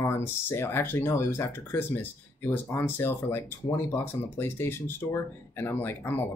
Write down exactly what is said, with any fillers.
on sale. Actually, no, it was after Christmas. It was on sale for like twenty bucks on the PlayStation Store, and I'm like, I'm all